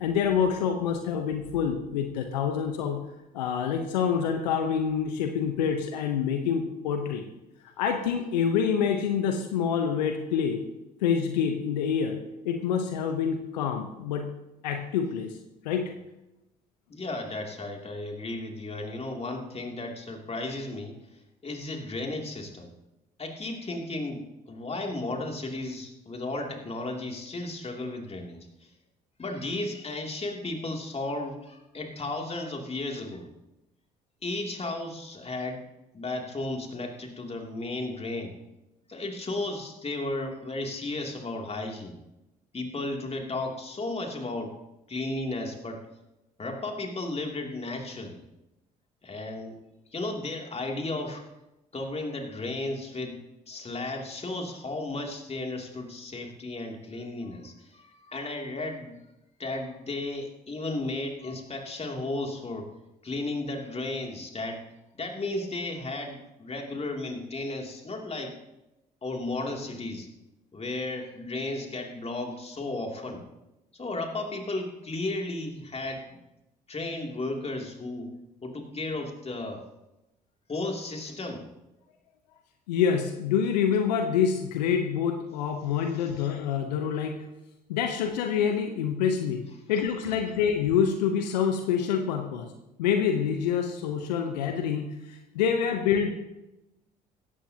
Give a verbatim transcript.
and their workshop must have been full with the thousands of uh, like sounds and carving, shaping braids, and making pottery. I think every imagine the small wet clay, fresh gate in the air. It must have been calm but active place, right? Yeah, that's right. I agree with you. And you know, one thing that surprises me is the drainage system. I keep thinking why modern cities with all technology still struggle with drainage. But these ancient people solved it thousands of years ago. Each house had bathrooms connected to the main drain. So it shows they were very serious about hygiene. People today talk so much about cleanliness, but Harappa people lived it naturally. And you know, their idea of covering the drains with slabs shows how much they understood safety and cleanliness. And I read that they even made inspection holes for cleaning the drains. That that means they had regular maintenance, not like our modern cities where drains get blocked so often. So Harappa people clearly had trained workers who, who took care of the whole system. Yes, do you remember this great boat of Mohenjo-daro? Like that structure really impressed me. It looks like they used to be some special purpose, maybe religious, social gathering. They were built